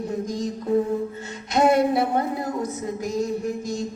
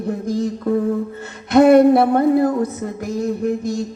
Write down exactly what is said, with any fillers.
देहरी को है नमन उस देहरी